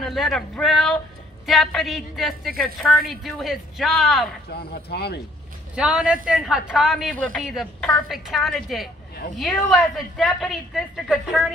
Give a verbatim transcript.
to let a real deputy district attorney do his job. John Hatami. Jonathan Hatami would be the perfect candidate. You as a deputy district attorney